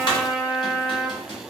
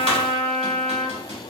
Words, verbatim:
(no speech)